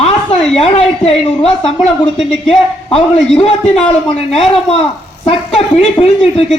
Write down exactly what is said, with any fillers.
மாசம் ஏழாயிரத்தி ஐநூறு ரூபாய் சம்பளம் கொடுத்து இன்னைக்கு அவங்களை இருபத்தி நாலு மணி நேரமா சட்ட பிழி பிழிஞ்சிட்டு இருக்கு.